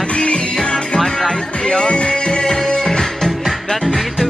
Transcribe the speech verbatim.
One rice here. That's me too.